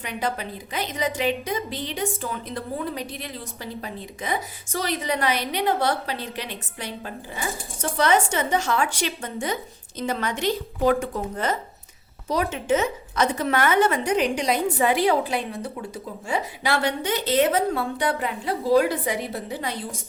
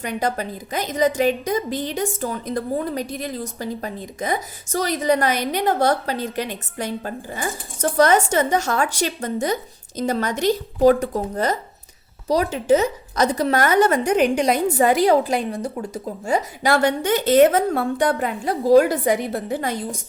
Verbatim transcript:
டிஃப்ரெண்ட்டாக பண்ணியிருக்கேன். இதில் த்ரெட்டு, பீடு, ஸ்டோன் இந்த மூணு மெட்டீரியல் யூஸ் பண்ணி பண்ணியிருக்கேன். ஸோ இதில் நான் என்னென்ன ஒர்க் பண்ணியிருக்கேன்னு எக்ஸ்பிளைன் பண்ணுறேன். ஸோ ஃபர்ஸ்ட் வந்து ஹார்ட் ஷேப் வந்து இந்த மாதிரி போட்டுக்கோங்க. போட்டுட்டு அதுக்கு மேலே வந்து ரெண்டு லைன் ஜரி அவுட்லைன் வந்து கொடுத்துக்கோங்க. நான் வந்து ஏ ஒன் மம்தா பிராண்டில் கோல்டு ஜரி வந்து நான் யூஸ்